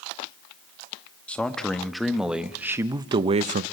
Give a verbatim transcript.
Sauntering dreamily, she moved away from